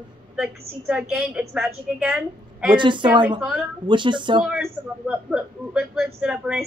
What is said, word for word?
the casita gained its magic again. And which is so I, photo, which is the so floor is lifts it up when I